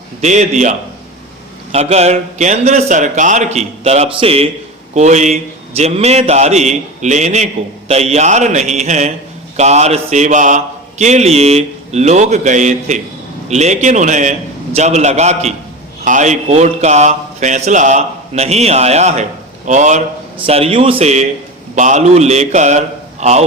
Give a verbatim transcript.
दे दिया। अगर केंद्र सरकार की तरफ से कोई जिम्मेदारी लेने को तैयार नहीं है। कार सेवा के लिए लोग गए थे, लेकिन उन्हें जब लगा कि हाई कोर्ट का फैसला नहीं आया है और सरयू से बालू लेकर आओ